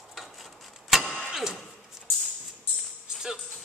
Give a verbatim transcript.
Still